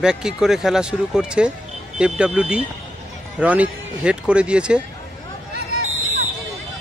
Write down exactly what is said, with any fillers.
Back kick করে খেলা শুরু করছে এফডব্লিউডি। রনি হেড করে দিয়েছে।